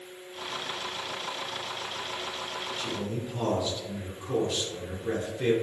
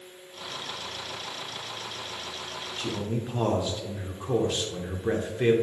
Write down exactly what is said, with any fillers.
She only paused in her course when her breath failed.